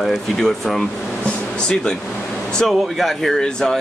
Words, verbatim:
if you do it from seedling. So what we got here is uh,